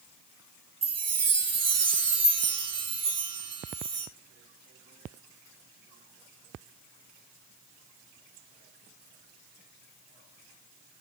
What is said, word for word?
(no speech)